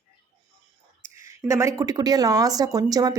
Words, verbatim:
இந்த மாதிரி குட்டி குட்டியாக லாஸ்ட்டாக கொஞ்சமாக